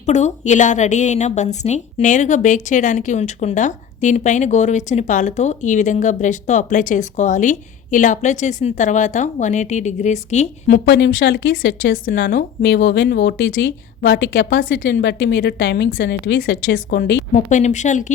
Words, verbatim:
ఇప్పుడు ఇలా రెడీ అయిన బన్స్ని నేరుగా బేక్ చేయడానికి ఉంచకుండా దీనిపైన గోరువెచ్చని పాలతో ఈ విధంగా బ్రష్తో అప్లై చేసుకోవాలి. ఇలా అప్లై చేసిన తర్వాత వన్ ఎయిటీ డిగ్రీస్కి ముప్పై నిమిషాలకి సెట్ చేస్తున్నాను. మీ ఓవెన్ ఓటీజీ వాటి కెపాసిటీని బట్టి మీరు టైమింగ్స్ అనేటివి సెట్ చేసుకోండి. ముప్పై నిమిషాలకి